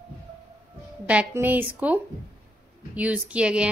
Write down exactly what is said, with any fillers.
Back में इसको use किया गया है।